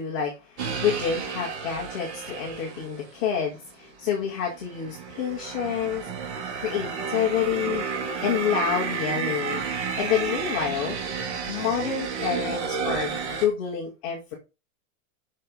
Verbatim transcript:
like, we didn't have gadgets to entertain the kids. So we had to use patience, creativity, and loud yelling. And then meanwhile, modern parents are Googling everything